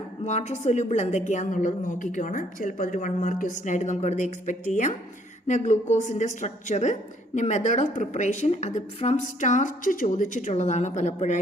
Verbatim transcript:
Water soluble എന്തൊക്കെയാണെന്നുള്ളത് നോക്കിക്കോണ്. ചിലപ്പോൾ അതൊരു one mark question ആയിട്ട് നമുക്കവിടെ എക്സ്പെക്ട് ചെയ്യാം. പിന്നെ ഗ്ലൂക്കോസിൻ്റെ സ്ട്രക്ചർ, പിന്നെ മെത്തേഡ് ഓഫ് പ്രിപ്പറേഷൻ, അത് ഫ്രം സ്റ്റാർച്ച് ചോദിച്ചിട്ടുള്ളതാണ് പലപ്പോഴായി.